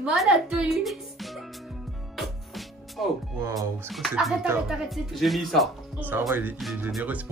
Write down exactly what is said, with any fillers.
Mana deux lunettes. Oh, waouh, c'est quoi cette Arrête, arrête, arrête, c'est tout. J'ai mis ça. Ça va, il est, il est généreux.